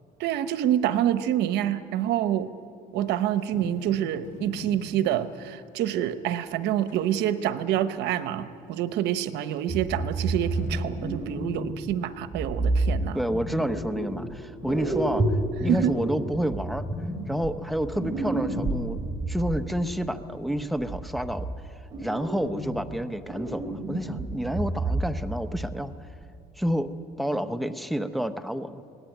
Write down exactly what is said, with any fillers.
对啊，就是你岛上的居民呀。然后我岛上的居民就是一批一批的，就是哎呀，反正有一些长得比较可爱嘛，我就特别喜欢；有一些长得其实也挺丑的，就比如有一匹马，哎呦我的天呐！对，我知道你说的那个马。我跟你说啊，一开始我都不会玩儿，然后还有特别漂亮的小动物，据说是珍稀版的，我运气特别好刷到了，然后我就把别人给赶走了。我在想，你来我岛上干什么？我不想要。最后把我老婆给气的，都要打我了。